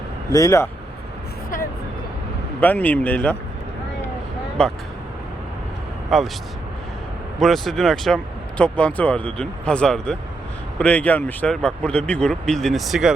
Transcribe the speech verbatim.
Leyla. Ben miyim Leyla? Hayır. Bak. Al işte. Burası dün akşam toplantı vardı dün. Pazardı. Buraya gelmişler. Bak burada bir grup bildiğiniz sigara